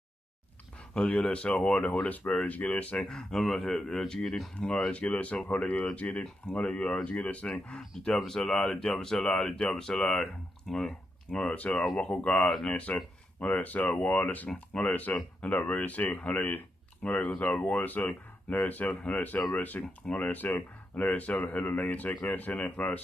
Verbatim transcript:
Let's get that Holy, Holy Spirit. Let's get this thing. Let's get it. Let's get that self. Holy, let's get it. Let's get this thing. The devil's a lie. The devil's a lie. The devil's a lie. All right, so I walk with God, and then so, all right, so, war, listen, all right, so, and that ready to say, all right, all right, because I war, so, all right, so, all right, so, ready to say, all right, so, all right, so, head of the name, take care of the